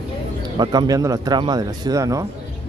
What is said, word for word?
Va cambiando la trama de la ciudad, ¿no?